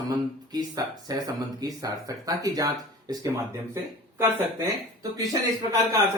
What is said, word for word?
संबंध की सह संबंध की सार्थकता की जांच इसके माध्यम से कर सकते हैं। तो क्वेश्चन इस प्रकार का आ